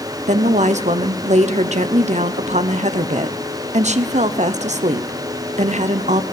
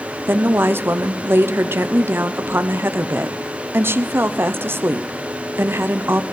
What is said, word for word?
Then the wise woman laid her gently down upon the heather bed, and she fell fast asleep, and had an awful